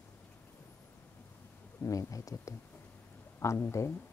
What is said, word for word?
mình ấy thì ăn đấy